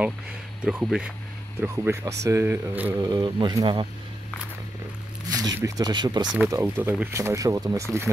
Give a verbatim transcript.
Trochu bych, trochu bych asi uh, možná, když bych to řešil pro sebe to auto, tak bych přemýšlel o tom, jestli bych